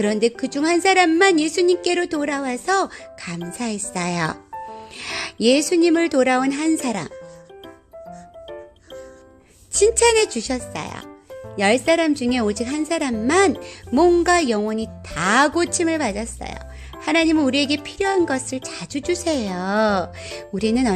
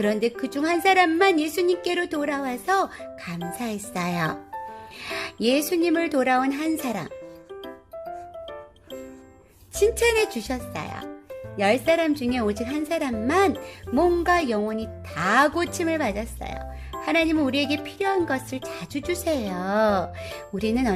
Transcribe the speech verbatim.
그런데 그중 한 사람만 예수님께로 돌아와서 감사했어요. 예수님을 돌아온 한 사람 칭찬해 주셨어요. 열 사람 중에 오직 한 사람만 몸과 영혼이 다 고침을 받았어요. 하나님은 우리에게 필요한 것을 자주 주세요. 우리는